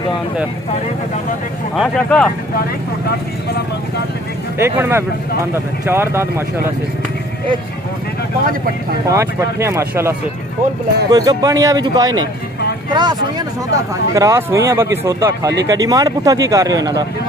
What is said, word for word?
हाँ शाका एक मिनट में आंदा पे चार दांत माशाल्लाह से पांच पट्ठे पांच पट्ठे हैं माशाल्लाह से। कोई गब्बा नहीं अभी चुकाई नहीं क्रॉस हुई है सौदा खाली क्रॉस हुई है बाकी सौदा खाली का डिमांड पुट्ठा की कर रहे हो इन्हां दा?